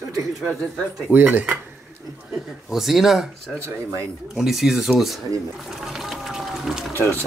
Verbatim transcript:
Du, das ist was nicht fertig. Uiele. Rosina. So, so, ich mein. Und die süße Soße.